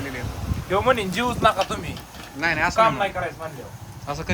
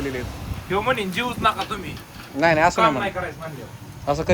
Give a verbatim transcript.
म्हणेन जीवच नका तुम्ही. नाही नाही असं नाही करायचं म्हणजे असं